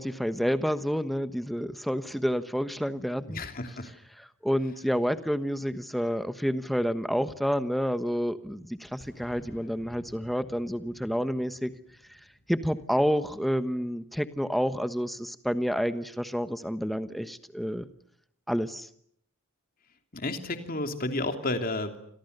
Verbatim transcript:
Spotify selber so, ne, diese Songs, die dann halt vorgeschlagen werden. Und ja, White Girl Music ist da auf jeden Fall dann auch da, ne? Also, die Klassiker halt, die man dann halt so hört, dann so gute Laune-mäßig. Hip-Hop auch, ähm, Techno auch. Also, es ist bei mir eigentlich, was Genres anbelangt, echt, äh, alles. Echt? Techno ist bei dir auch bei der